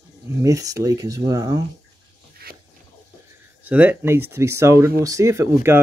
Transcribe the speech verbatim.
Myths leak as well. So that needs to be soldered. We'll see if it will go